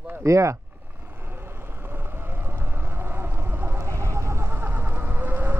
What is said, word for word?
Left. Yeah.